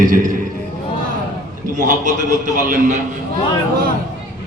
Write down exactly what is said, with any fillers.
যেতে একটু মহব্বতে বলতে পারলেন না?